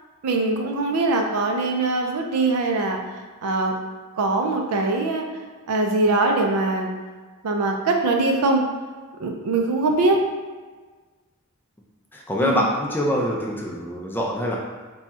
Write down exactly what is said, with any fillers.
Mình cũng không biết là có nên, ơ, vứt đi hay là, ờ, có một cái, ờ, gì đó để mà mà mà cất nó đi không? Ừm, mình cũng không biết. Có nghĩa là bạn cũng chưa bao giờ từng thử dọn hay là